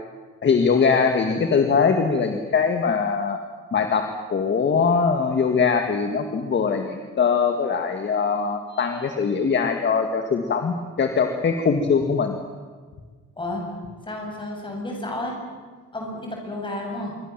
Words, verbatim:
Thì yoga thì những cái tư thế cũng như là những cái mà bài tập của yoga thì nó cũng vừa là giãn cơ với lại uh, tăng cái sự dẻo dai cho cho xương sống, cho cho cái khung xương của mình. Ủa, sao sao sao biết rõ ấy? Ông cũng đi tập yoga đúng không?